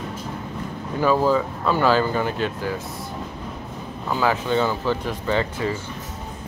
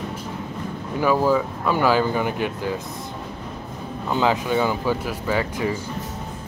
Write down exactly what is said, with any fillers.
You know what? I'm not even going to get this. I'm actually going to put this back too.